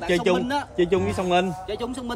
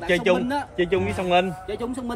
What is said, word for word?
Chơi chung, á. chơi chung với Song Minh. Chơi chung Song Minh.